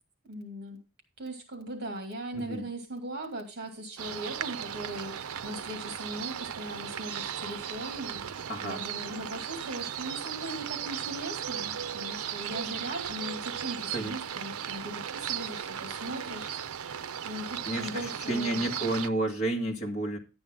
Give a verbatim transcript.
М, То есть, как бы, да, я, Мгм. наверное, не смогла бы общаться с человеком, который на встрече со мной постоянно смотрит в телефон. Я Ага. бы, наверное, почувствовала, что ему со мной не так интересно, потому что я же рядом, ну зачем же Конеч сидеть, потому что он переписывает, что-то смотрит. М, Тут как Конечно, бы ощущение очень некого неуважения, тем более.